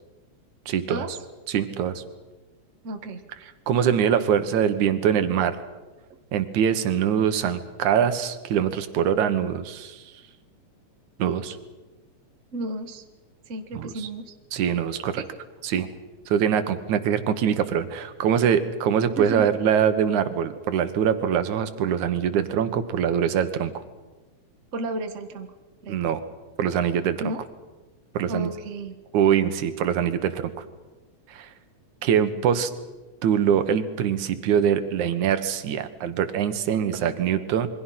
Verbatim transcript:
Sí, ¿Todas? todas. Sí, todas. Ok. ¿Cómo se mide la fuerza del viento en el mar? En pies, en nudos, zancadas, kilómetros por hora, nudos. Nudos. Nudos. Sí, creo que sí, Nudos. nudos. Sí, nudos, Ok. correcto. Sí. Eso tiene nada, con- nada que ver con química, pero ¿cómo se, cómo se puede saber la edad de un árbol? Por la altura, por las hojas, por los anillos del tronco, por la dureza del tronco. Por la dureza del tronco. Breve. No, por los anillos del ¿No? tronco. Por los anillos. Ok. Uy, sí, por los anillos del tronco. ¿Quién postuló el principio de la inercia? Albert Einstein, Isaac Newton,